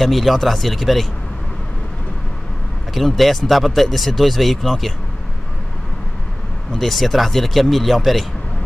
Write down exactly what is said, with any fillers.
A milhão traseira aqui, peraí. Aqui não desce, não dá pra descer dois veículos não aqui. Vamos descer a traseira aqui a milhão, peraí.